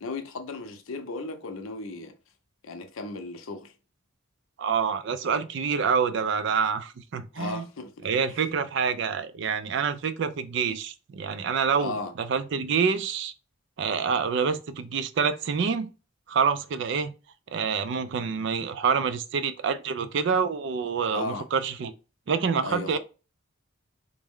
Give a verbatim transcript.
ناوي تحضر ماجستير بقولك ولا ناوي يعني تكمل شغل؟ اه، ده سؤال كبير أوي ده بقى ده. اه. هي الفكرة في حاجة، يعني أنا الفكرة في الجيش، يعني أنا لو اه. دخلت الجيش، آه، لبست في الجيش ثلاث سنين، خلاص كده إيه، آه، ممكن ما ي- حوار الماجستير يتأجل وكده و- اه. ومفكرش فيه. لكن لو خدت ايوه.